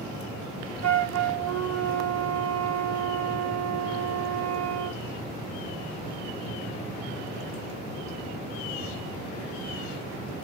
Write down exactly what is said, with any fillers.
(no speech)